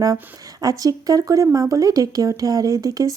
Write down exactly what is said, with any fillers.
না। আর চিৎকার করে মা বলে ডেকে ওঠে। আর এইদিকে